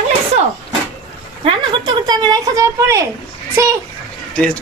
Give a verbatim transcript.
রান্না করতে করতে আমি রাখা যাওয়ার পরে সে টেস্ট